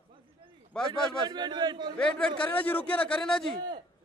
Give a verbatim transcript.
बस बस बस वेट वेट वेट करीना जी रुकिए ना, करीना जी